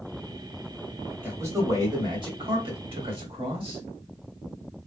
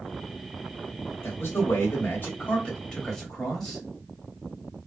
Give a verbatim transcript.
That was the way the magic carpet took us across.